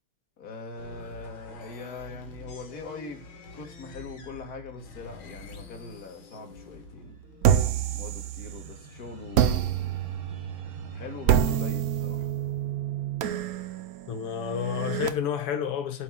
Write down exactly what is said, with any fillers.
آه، هي يعني هو ال إيه آي قسم حلو وكل حاجة، بس لأ يعني مجال صعب شويتين، مواده كتير وبس شغله حلو بس قليل بصراحة. انا شايف ان هو حلو اه بس